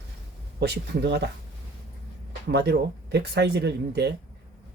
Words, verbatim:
옷이 풍성하다. 한마디로 백 사이즈를 입는데